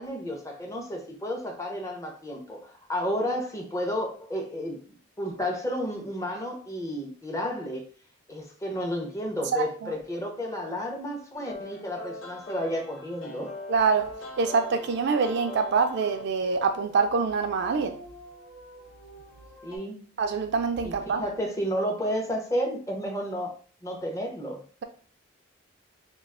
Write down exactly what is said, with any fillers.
nerviosa que no sé si puedo sacar el arma a tiempo. Ahora si puedo eh, eh, untárselo un humano y tirarle. Es que no lo entiendo. Pre- Exacto. prefiero que la alarma suene y que la persona se vaya corriendo. Claro, exacto, es que yo me vería incapaz de, de apuntar con un arma a alguien. Sí. Absolutamente Y incapaz. fíjate, si no lo puedes hacer, es mejor no, no tenerlo.